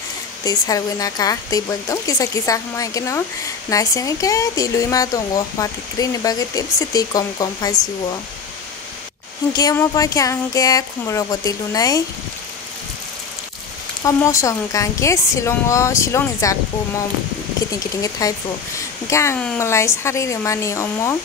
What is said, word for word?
tei sarwe naka tei bo ekdom kisa kisa hamai keno naising ke tei lui ma tongo pati kri ni bage tepsi tei kom kom paisiwo hingke mo pa kya hingke khumro bo tei lunai omo so hingka hingke silongo silong ni jat po mo kiting kiting ke thai po hingke ang malai sari re mani omo